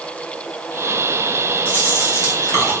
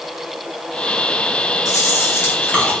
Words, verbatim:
(no speech)